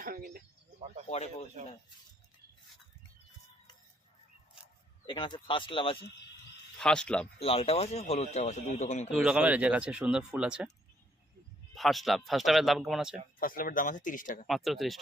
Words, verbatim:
পরে পৌঁছবে। এখানে আছে ফার্স্ট লাভ আছে, ফার্স্ট লাভ লালটাও আছে হলুদটাও আছে, দুই রকমের দুই রকমের যে আছে সুন্দর ফুল আছে। ফার্স্ট লাভ, ফার্স্ট লাভের দাম কেমন আছে? ফার্স্ট লাভের দাম আছে তিরিশ টাকা, মাত্র তিরিশ